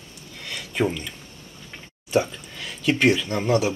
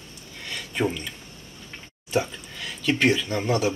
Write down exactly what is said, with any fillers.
темный. Так, теперь нам надо